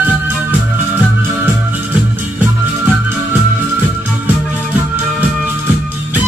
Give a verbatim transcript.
(no speech)